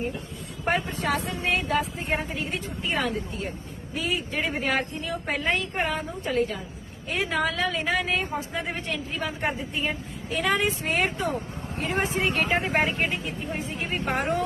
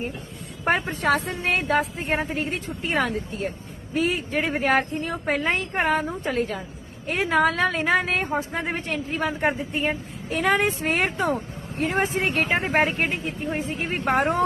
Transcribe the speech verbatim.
पर प्रशासन ने दस ते ग्यारह तरीक की छुट्टी ऐलान दी है भी जिहड़े विद्यार्थी ने पहला ही घरां नूं चले जाण। इहदे नाल नाल इन्हां ने हॉस्टलां दे विच एंट्री बंद कर दित्ती है। इन्हां ने सवेर तो यूनीवर्सिटी के गेटां ते बैरीकेडिंग की हुई सी भी बाहरों